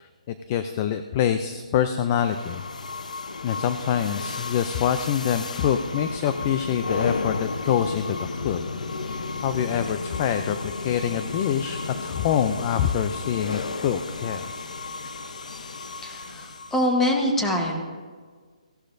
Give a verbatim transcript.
It gives the li- place personality. And sometimes just watching them cook makes you appreciate the effort that goes into the food. Have you ever tried replicating a dish at home after seeing it cook? Yeah. Oh, many times.